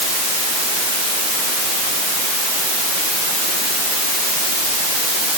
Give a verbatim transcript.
(no speech)